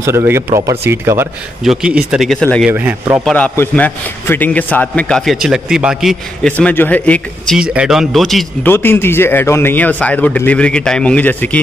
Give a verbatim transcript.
सौ रुपये के प्रॉपर सीट कवर जो कि इस तरीके से लगे हुए हैं। प्रॉपर आपको इसमें फिटिंग के साथ में काफ़ी अच्छी लगती है। बाकी इसमें जो है एक चीज़ एड ऑन, दो चीज़ दो तीन चीज़ें एड ऑन नहीं है, शायद वो डिलीवरी की टाइम होंगी, जैसे कि